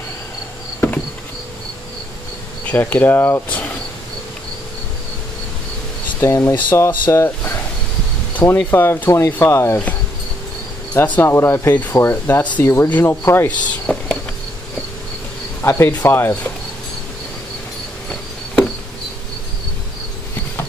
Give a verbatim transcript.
Check it out. Stanley saw set. twenty-five twenty-five. That's not what I paid for it. That's the original price. I paid five.